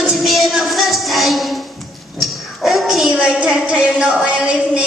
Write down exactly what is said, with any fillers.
to be my first time. Okay, right, time, time, not when I leave.